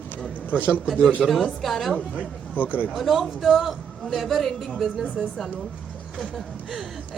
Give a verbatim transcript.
ప్రశాంత్ కొద్దిగా జరుగు. నమస్కారం. Okay right. One of the never ending businesses salon.